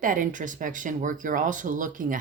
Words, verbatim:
that introspection work, you're also looking